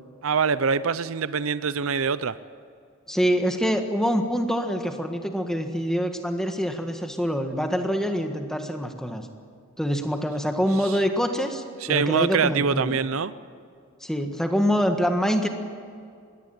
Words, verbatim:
Ah, vale, pero hay pases independientes de una y de otra. Sí, es que hubo un punto en el que Fortnite como que decidió expandirse y dejar de ser solo el Battle Royale y intentar ser más cosas. Entonces, como que sacó un modo de coches. Sí, hay un modo creativo como... también, ¿no? Sí, sacó un modo en plan Minecraft